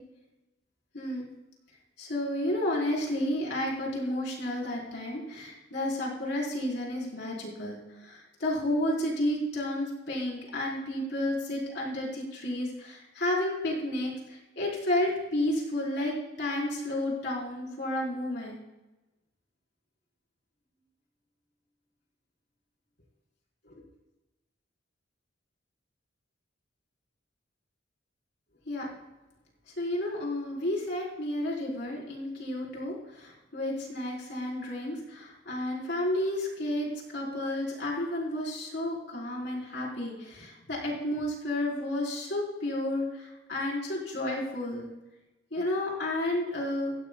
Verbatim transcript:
Hmm. So, you know, honestly, I got emotional that time. The Sakura season is magical. The whole city turns pink and people sit under the trees having picnics. It felt peaceful, like time slowed down for a moment. Yeah. So, you know, uh, we sat near a river in Kyoto with snacks and drinks, and families, kids, couples, everyone was so calm and happy. The atmosphere was so pure and so joyful, you know, and uh,